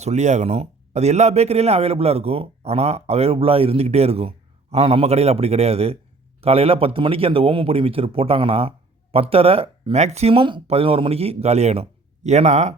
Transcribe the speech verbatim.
சொல்லியாகணும். அது எல்லா பேக்கரியிலையும் அவைலபிளாக இருக்கும், ஆனால் அவைலபிளாக இருந்துக்கிட்டே இருக்கும். ஆனால் நம்ம கடையில் அப்படி கிடையாது. காலையில் பத்து மணிக்கு அந்த ஓமப்பொடி மிக்சர் போட்டாங்கன்னா பத்தரை மேக்ஸிமம் பதினோரு மணிக்கு காலியாகிடும். ஏன்னா